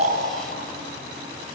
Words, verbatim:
(no speech)